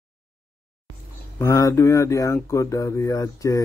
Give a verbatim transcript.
Mahadunya diangkut dari Aceh.